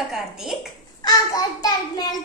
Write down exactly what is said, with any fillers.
आकार देख, आकार